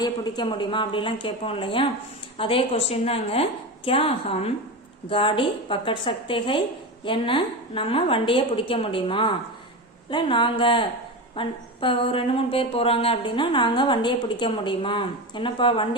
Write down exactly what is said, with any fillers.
பிடிக்க முடியுமா அப்படிலாம் கேட்போம் இல்லையா, அதே கொஸ்டின் தாங்க. क्या हम गाड़ी पकड़ सकते हैं, என்ன நம்ம வண்டியை பிடிக்க முடியுமா, இல்லை நாங்கள் இப்போ ஒரு ரெண்டு மூணு பேர் போகிறாங்க அப்படின்னா நாங்கள் வண்டியை பிடிக்க முடியுமா, என்னப்பா வண்டி